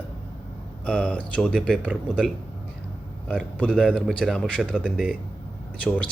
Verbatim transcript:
ചോദ്യപേപ്പർ മുതൽ പുതുതായി നിർമ്മിച്ച രാമക്ഷേത്രത്തിൻ്റെ ചോർച്ച